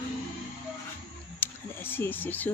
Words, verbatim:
Ada sisi